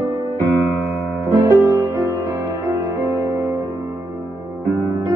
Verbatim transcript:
(no speech)